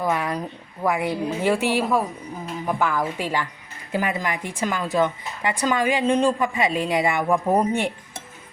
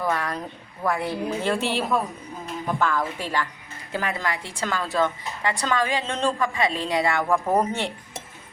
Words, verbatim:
ဟိုဟာတွေငရုတ်သီးမဟုတ်မပါဘူးသိလားဒီမှာဒီမှာဒီချမောင်ကျော်ဒါချမောင်ရဲ့နုနုဖက်ဖက်လေးနဲ့ဒါဝဘိုးမြင့်